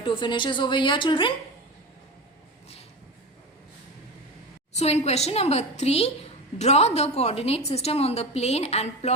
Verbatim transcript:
two finishes over here, children. So in question number three, draw the coordinate system on the plane and plot